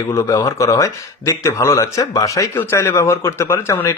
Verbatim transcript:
এগুলো ব্যবহার করা হয়, দেখতে ভালো লাগছে। বাসায় কেউ চাইলে ব্যবহার করতে পারে, যেমন